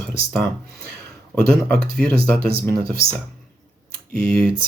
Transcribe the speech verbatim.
Христа. Один акт віри здатен змінити все. І це